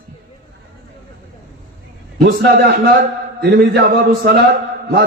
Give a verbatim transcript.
মুসনাদে আহমদ, তিরমিজি, আবু সালাত,